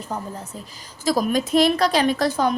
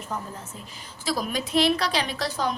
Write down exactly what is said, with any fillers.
Formula से। तो देखो मिथेन का केमिकल फार्मूला